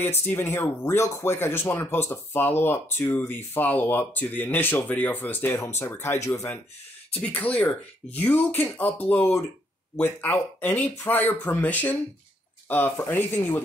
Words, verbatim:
It's Steven here. Real quick, I just wanted to post a follow-up to the follow-up to the initial video for the Stay-at-Home Cyber Kaiju event. To be clear, you can upload without any prior permission uh, for anything you would